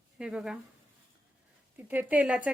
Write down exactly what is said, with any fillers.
हे बघा तिथे तेलाच्या